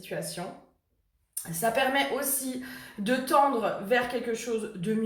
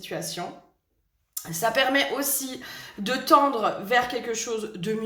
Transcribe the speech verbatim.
situation. Ça permet aussi de tendre vers quelque chose de mieux.